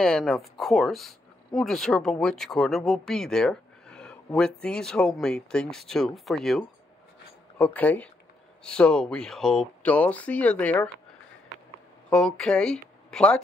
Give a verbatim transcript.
And of course, Wooda's Herbal Witch Corner will be there with these homemade things too for you. Okay? So we hope to all see you there. Okay? Platts